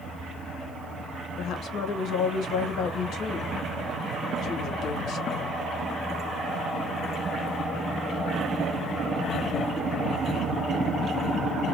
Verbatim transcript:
Perhaps Mother was always right about you too, Judith Dix.